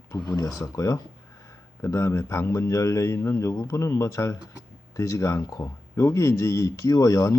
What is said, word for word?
부분이었었고요. 그 다음에 방문 열려 있는 이 부분은 뭐 잘 되지가 않고, 여기 이제 이 끼워 연